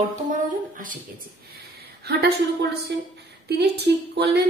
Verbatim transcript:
বর্তমান ওজন আশি কেজি। হাঁটা শুরু করেছে, তিনি ঠিক করলেন